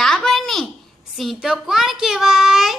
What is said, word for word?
બરાબર ને? સિંહ તો કોણ કહેવાય?